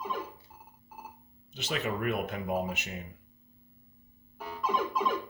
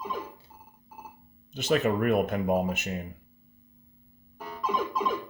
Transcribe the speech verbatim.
Just like a real pinball machine.